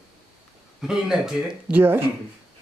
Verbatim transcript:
Ain't that it? Yeah.